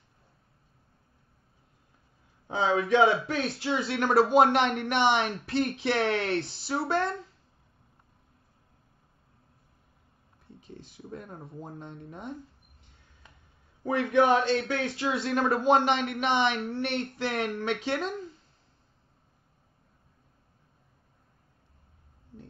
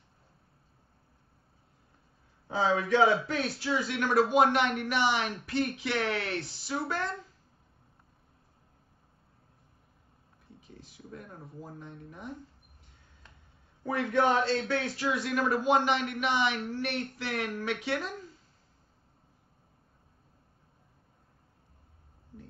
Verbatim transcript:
All right, we've got a base jersey number to one ninety-nine, P K Subban. P K Subban out of one ninety-nine. We've got a base jersey number to one ninety-nine, Nathan MacKinnon.